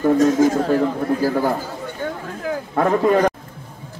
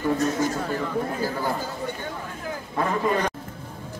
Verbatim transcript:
തോന്നിയ രൂപയിൽ ലഭിക്കേണ്ടതാണ്. അറുപത്തി